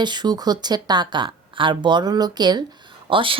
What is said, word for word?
সুখ হচ্ছে টাকা আর বড়লোকের অসা